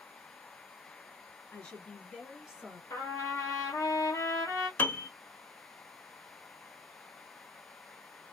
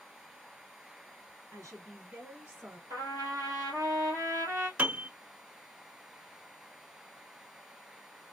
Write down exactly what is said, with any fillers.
I should be very soft.